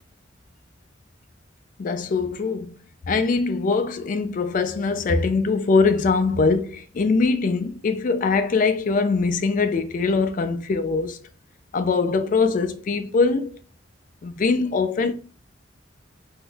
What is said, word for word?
That's so true. And it works in professional setting too. For example, in meeting, if you act like you are missing a detail or confused about the process, people will often